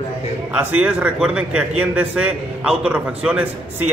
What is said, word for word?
Así es, recuerden que aquí en D C Autorefacciones, si